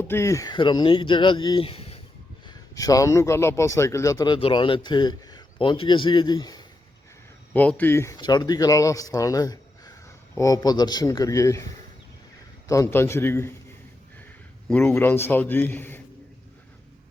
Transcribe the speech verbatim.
ਬਹੁਤ ਹੀ ਰਮਣੀਕ ਜਗ੍ਹਾ ਜੀ। ਸ਼ਾਮ ਨੂੰ ਕੱਲ੍ਹ ਆਪਾਂ ਸਾਈਕਲ ਯਾਤਰਾ ਦੇ ਦੌਰਾਨ ਇੱਥੇ ਪਹੁੰਚ ਗਏ ਸੀਗੇ ਜੀ। ਬਹੁਤ ਹੀ ਚੜ੍ਹਦੀ ਕਲਾ ਵਾਲਾ ਸਥਾਨ ਹੈ। ਉਹ ਆਪਾਂ ਦਰਸ਼ਨ ਕਰੀਏ। ਧੰਨ ਧੰਨ ਸ਼੍ਰੀ ਗੁਰੂ ਗ੍ਰੰਥ ਸਾਹਿਬ ਜੀ।